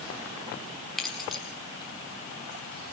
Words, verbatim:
(no speech)